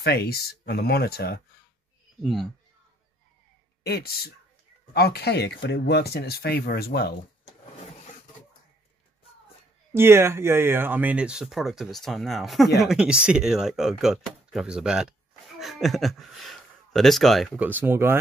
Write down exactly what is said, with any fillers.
face on the monitor, mm. it's archaic, but it works in its favour as well. Yeah, yeah, yeah. I mean, it's a product of its time now. Yeah. When you see it, you're like, oh god, graphics are bad. So this guy, we've got the small guy.